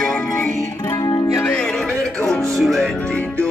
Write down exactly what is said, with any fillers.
Io veri per consulenti.